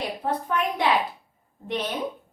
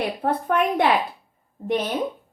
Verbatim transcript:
Okay, first find that. Then